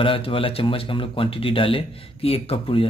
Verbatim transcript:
बड़ा वाला चम्मच का हम लोग क्वांटिटी डाले कि एक कप पूरी